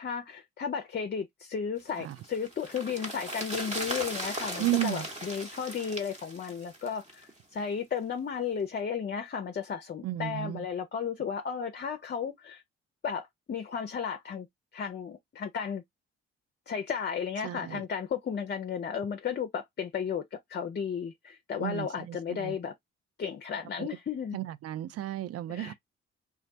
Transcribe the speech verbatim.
ถ้า ถ้าบัตรเครดิตซื้อสาย ค่ะ ซื้อตั๋วเครื่องบินสายการบินนี้ อะไรเงี้ยค่ะ มัอืนก็จะแบบม มีข้อดีอะไรของมัน แล้วก็ใช้เติมน้ำมัน หรือใช้ อะไรเงี้ยค่ะ มันจะสะสมอืแต้มอะไร ม เราก็รู้สึกว่า เออ ถ้าเขาแบบมีความฉลาดทาง ทาง ทางการใช้จ่าย อะไรใเชงี้ยค่ะ ทาง่ การควบคุมทางการเงินอะ เออ มันก็ดูแบบเป็นประโยชน์กับเขาดี แต่ว่าอืม ใชเราอาจจะไม่่ ได้ๆ แบบเก่งขนาดเราไนมั้่น ได้ขนาดนั้น ใช่ เราไม่ได้